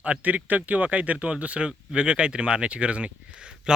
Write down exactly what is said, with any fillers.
अतिरिक्त किंवा काहीतरी तुम्हाला दुसरं वेगळं काहीतरी मारण्याची गरज नाही.